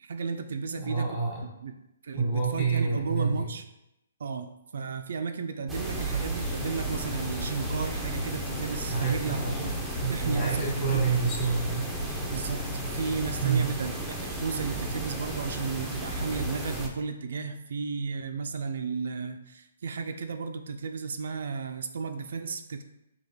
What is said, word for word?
الحاجه اللي انت بتلبسها في اه ايدك وبت... اه بت... بتفايت يعني، والواقي او جوه والحاجات دي. الماتش. اه ففي اماكن بتقدمها، بتقدم لك مثلا شنكار حاجه كده بتلبس عارف تمنع تحمي عارف اظافرك الكورة وكده. بيلبسوها. بالظبط. في ناس تانية مم. بتقدم لك الشوز اللي بتلبس برضه عشان تحمي دماغك من كل اتجاه. في مثلا ال... في حاجه كده برضه بتتلبس اسمها ستومك ديفense،